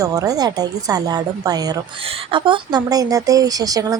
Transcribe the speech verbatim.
ചോറ് ചേട്ടായിക്ക് സലാഡും പയറും. അപ്പോൾ നമ്മുടെ ഇന്നത്തെ വിശേഷങ്ങളും